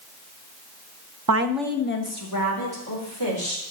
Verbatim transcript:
Finely minced rabbit or fish